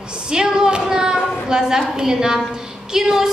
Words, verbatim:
Сел у окна, в глазах пелена. Кинулась